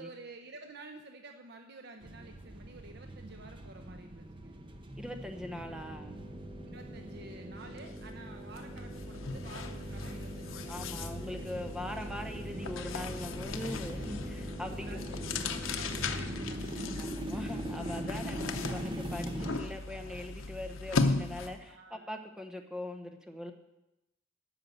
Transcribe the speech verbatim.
ஒரு இருபது நாள்னு சொல்லிட்டு அப்புறம் மறுபடியும் ஒரு அஞ்சு நாள் எக்ஸ்டெண்ட் பண்ணி ஒரு இருபத்தஞ்சு வாரம் போகிற மாதிரி இருந்துச்சு. இருபத்தஞ்சு நாளா? இருபத்தஞ்சு நாள். ஆனால் வார கணக்கு போடும்போது வாரம். ஆமாம், உங்களுக்கு வாரம் வாரம் இறுதி ஒரு நாள் போது அப்படிங்கிறது. அவள் அதான் நினச்சிட்டு படிச்சுட்டு போய் அங்கே எழுதிட்டு வருது அப்படின்றனால அப்பாவுக்கு கொஞ்சம் கோவம் வந்துருச்சு போல்.